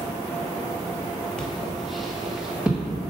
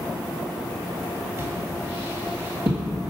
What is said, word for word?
(no speech)